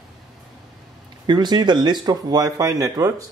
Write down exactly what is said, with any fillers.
We will see the list of Wi-Fi networks.